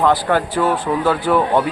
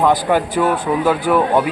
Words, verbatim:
ভাস্কর্য সৌন্দর্য